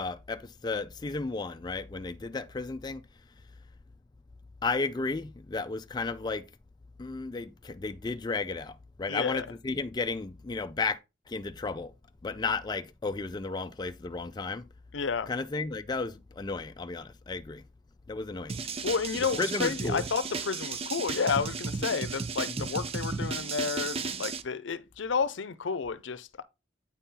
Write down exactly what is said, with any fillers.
uh, episode season one, right, when they did that prison thing, I agree. That was kind of like mm, they they did drag it out, right? Yeah. I wanted to see him getting, you know, back into trouble, but not like, oh, he was in the wrong place at the wrong time, yeah, kind of thing. Like that was annoying. I'll be honest. I agree. That was annoying. Well, and you know what's crazy? Cool. I thought the prison was cool. Yeah, I was gonna say that's like the work they were doing in there. Like the, it, it all seemed cool. It just